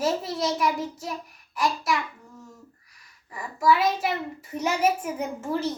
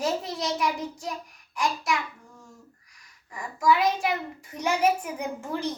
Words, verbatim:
দেখি যে এটা বিচ্ছে একটা পরে এটা ধুইলা দেখছে যে বুড়ি